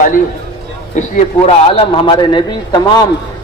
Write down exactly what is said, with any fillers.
वाली, इसलिए पूरा आलम हमारे नबी तमाम